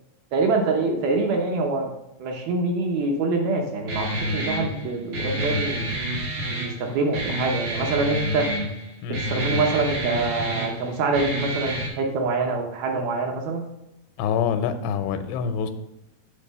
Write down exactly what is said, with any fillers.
تقريبا تقريبا تقريباً يعني هو ماشيين بيه كل الناس، يعني ما اعتقدش ان في حد لغايه دلوقتي مش بيستخدمه في حاجه. يعني مثلا انت مم. بتستخدمه مثلا ك... كمساعده ليك مثلا في حته معينه او حاجه معينه مثلا. اه لا، هو ال إيه آي بص،